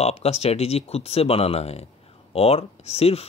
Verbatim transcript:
आपका स्ट्रेटेजी खुद से बनाना है और सिर्फ